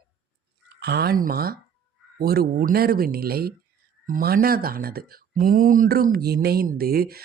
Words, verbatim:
ஆன்மா ஒரு உணர்வு நிலை, மனதானது மூன்றும் இணைந்து